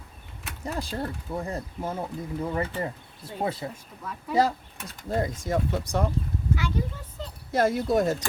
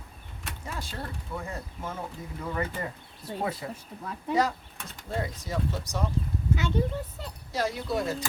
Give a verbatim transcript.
Yeah, sure. Go ahead. Come on out. You can do it right there. Just so push it. Push the black thing? Yeah. Just, there. You see how it flips off? I can push it. Yeah, you go ahead too.